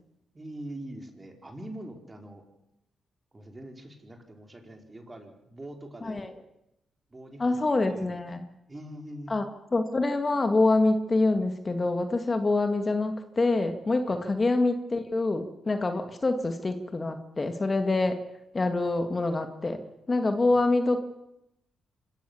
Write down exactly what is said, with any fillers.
いい、いいですね。編み物ってあの、ごめんなさい、全然知識なくて申し訳ないんですけど、よくある棒とかで、はい。棒にあ、そうです針をつける。ね。ええ、あ、そう、それは棒編みって言うんですけど、私は棒編みじゃなくて、もう一個は影編みっていう、なんか一つスティックがあって、それでやるものがあって、なんか棒編みと